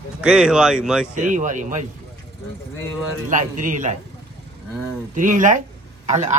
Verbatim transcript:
કઈ વાળી મળી ત્રી વાળી મળી ત્રી વાળી લાય ત્રી લાય ત્રી લાય હાલે